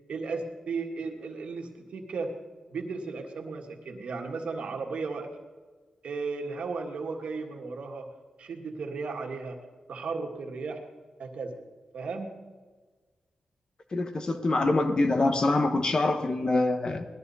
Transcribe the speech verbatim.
الاستاتيكا بيدرس الاجسام وهي ساكنه، يعني مثلا عربيه واقفه الهواء اللي هو جاي من وراها، شده الرياح عليها، تحرك الرياح، هكذا. فاهم؟ كده اكتسبت معلومه جديده. لا بصراحه ما كنتش اعرف